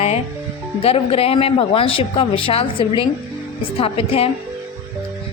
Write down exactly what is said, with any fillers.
है। गर्भगृह में भगवान शिव का विशाल शिवलिंग स्थापित है।